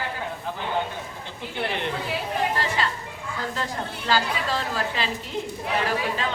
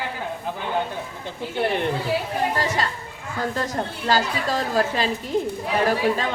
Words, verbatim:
సంతోషం. సంతోషం plastic cover వర్షానికి పడకుండా